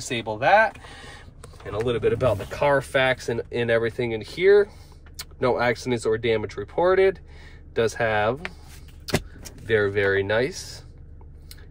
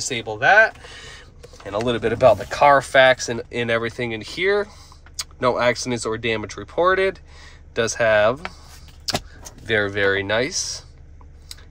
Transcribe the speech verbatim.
disable that. And a little bit about the Carfax and, and everything in here. No accidents or damage reported. Does have very, very nice